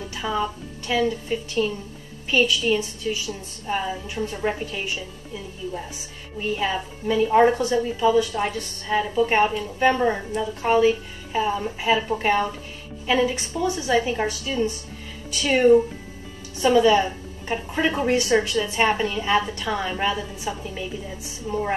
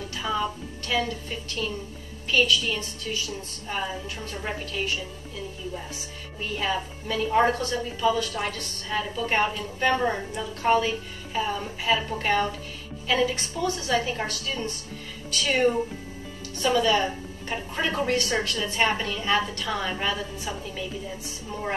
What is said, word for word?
the top ten to fifteen PhD institutions uh, in terms of reputation in the U S We have many articles that we've published. I just had a book out in November, and another colleague um, had a book out. And it exposes, I think, our students to some of the kind of critical research that's happening at the time, rather than something maybe that's more